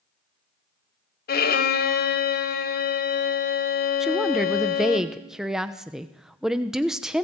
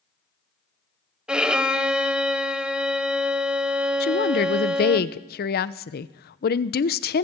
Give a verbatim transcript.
She wondered with a vague curiosity what induced him